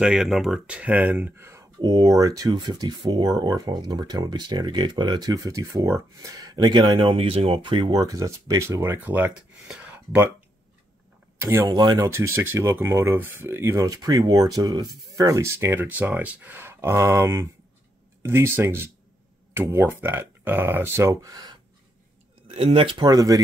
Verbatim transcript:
say a number ten or a two fifty-four, or well, number ten would be standard gauge, but a two fifty-four. And again, I know I'm using all pre-war because that's basically what I collect. But, you know, Lionel two sixty locomotive, even though it's pre-war, it's a fairly standard size. Um, these things dwarf that. Uh, so, in the next part of the video,